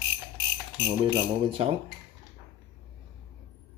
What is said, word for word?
Một bên là một bên sống.